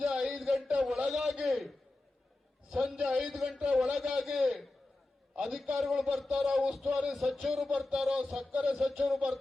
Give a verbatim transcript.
ಐದು ಗಂಟೆ ಒಳಗಾಗಿ ಸಂಜೆ ಐದು ಗಂಟೆ ಒಳಗಾಗಿ ಅಧಿಕಾರಿಗಳು ಬರ್ತಾರೋ, ಉಸ್ತುವಾರಿ ಸಚಿವರು ಬರ್ತಾರೋ, ಸಕ್ಕರೆ ಸಚಿವರು ಬರ್ತಾರೋ